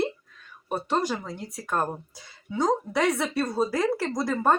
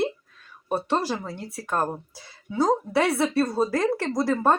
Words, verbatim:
Ото вже мені цікаво. Ну, десь за півгодинки будемо бачити,